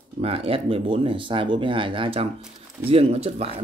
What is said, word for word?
Mà S mười bốn này size bốn mươi hai giá hai trăm. Riêng nó chất vải